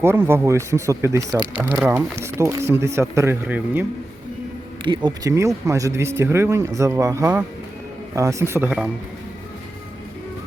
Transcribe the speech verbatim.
Корм вагою сімсот п'ятдесят грам, сто сімдесят три гривні. І Оптіміл майже двісті гривень, за вага сімсот грам.